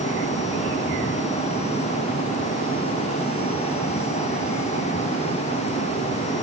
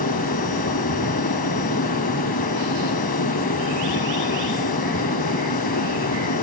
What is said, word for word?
(no speech)